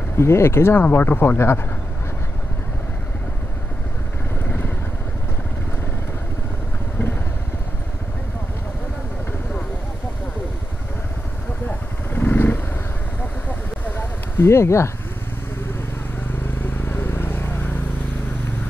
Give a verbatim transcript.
ये क्या जाना वाटरफॉल यार। ये क्या